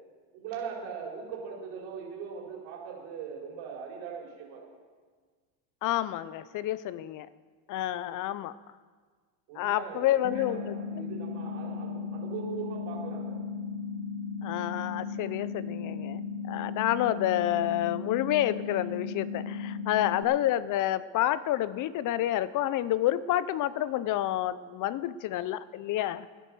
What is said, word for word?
உங்களால அந்த ஊக்கப்படுத்துதலோ, இதுவோ வந்து பார்க்கறது ரொம்ப அரிதான விஷயமா இருக்கும். ஆமாங்க. சரியா சொன்னீங்க. ஆ ஆமா. உங்களால அப்பவே வந்து உங்களுக்கு இது நம்ம அ அனு அனுபவபூர்வமா பார்க்கலாங்க. ஆ சரியா சொன்னீங்கங்க. அ நானும் அத முழுமையா ஏத்துக்கிறேன் அந்த விஷயத்த. அ அதாவது அந்த பாட்டோட பீட் நெறையா இருக்கும். ஆனா இந்த ஒரு பாட்டு மாத்திரம் கொஞ்சம் வந்துருச்சு நல்லா இல்லையா?